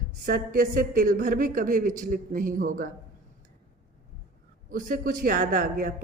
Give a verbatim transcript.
सत्य से तिल भर भी कभी विचलित नहीं होगा। उसे कुछ याद आ गया।